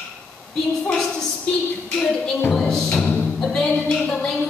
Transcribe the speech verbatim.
Being forced to speak good English, abandoning the language